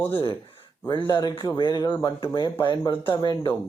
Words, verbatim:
போது வெள்ளருக்கு வேர்கள் மட்டுமே பயன்படுத்த வேண்டும்.